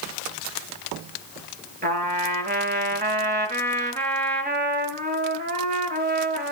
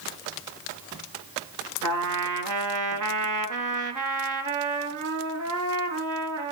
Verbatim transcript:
(no speech)